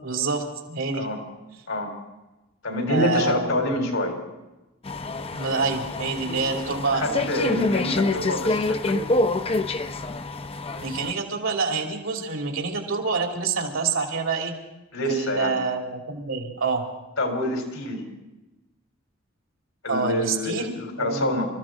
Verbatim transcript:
بالظبط هي دي. اه اه. طب دي اللي انت ش- قلتها لي من شويه. ما ايوه هي دي اللي هي التربه. Safety information is displayed in all coaches. ميكانيكا التربه، لا هي دي جزء من ميكانيكا التربه، ولكن لسه هنتوسع فيها بقى ايه في لسه ال يعني. اه طب والستيل، اه ال- ال- الستيل الخرسانه